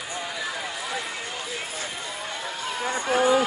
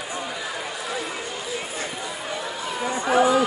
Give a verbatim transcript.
Careful.